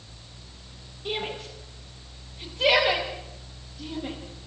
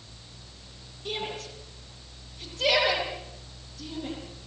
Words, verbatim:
Damn it! Damn it! Damn it!